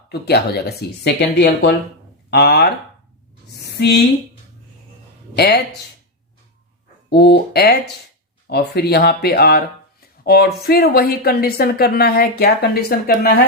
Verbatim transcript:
तो क्या हो जाएगा सी, secondary alcohol R C H O H और फिर यहां पे आर, और फिर वही कंडीशन करना है। क्या कंडीशन करना है,